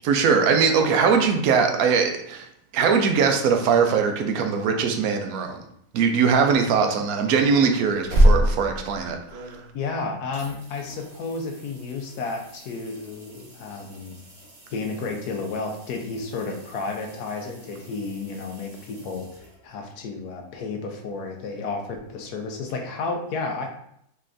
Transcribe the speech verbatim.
For sure. I mean, okay, how would you guess? I, how would you guess that a firefighter could become the richest man in Rome? Do you, do you have any thoughts on that? I'm genuinely curious before before I explain it. Yeah, um, I suppose if he used that to um, gain a great deal of wealth, did he sort of privatize it? Did he, you know, make people have to uh, pay before they offered the services? Like how? Yeah,